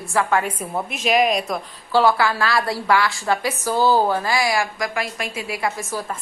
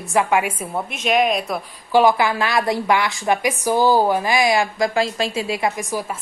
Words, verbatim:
desaparecer um objeto, colocar nada embaixo da pessoa, né, para entender que a pessoa está